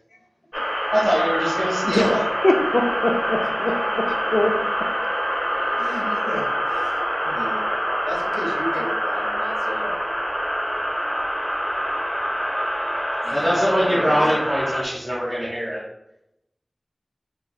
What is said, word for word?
I thought you were just going to steal it. That's because you never brought him, that's it. That doesn't win you brownie points when she's never going to hear it.